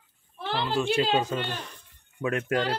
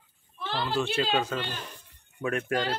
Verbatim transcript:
खान दोस्त चेक कर सकते बड़े प्यारे